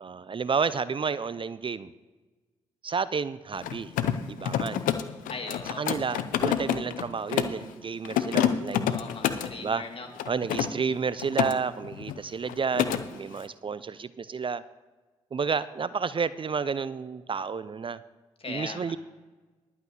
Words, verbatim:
Ah, halimbawa sabi mo ay online game. Sa atin hobby, libangan. Ay, oo. Sa kanila, full-time nilang trabaho yun, eh, gamer sila online. Oo, mga Di ba? streamer, 'no? Oh, nag-i-streamer sila, kumikita sila diyan, may mga sponsorship na sila. Kumbaga, napakaswerte ng mga gano'ng tao 'no, na yung Kaya mismong nga. li